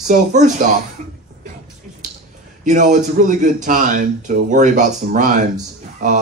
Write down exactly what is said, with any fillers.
So first off, you know, it's a really good time to worry about some rhymes. Uh,